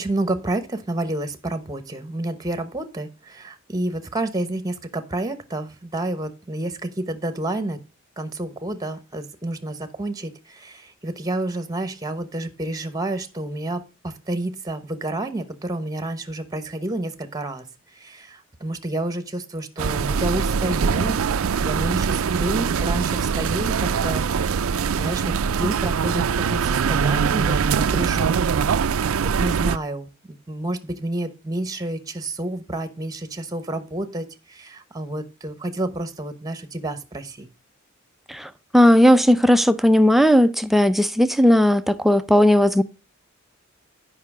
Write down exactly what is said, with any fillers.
Очень много проектов навалилось по работе. У меня две работы, и вот в каждой из них несколько проектов, да, и вот есть какие-то дедлайны к концу года, э, з- нужно закончить. И вот я уже, знаешь, я вот даже переживаю, что у меня повторится выгорание, которое у меня раньше уже происходило несколько раз. Потому что я уже чувствую, что я устаю, я меньше сплю, раньше встаю, и как-то, знаешь, вот день проходит в таком состоянии, напряженном. Вот не знаю, может быть, мне меньше часов брать, меньше часов работать. А Вот э, хотела просто вот, знаешь, у тебя спросить. А, я очень хорошо понимаю тебя. Действительно, такое вполне возможно.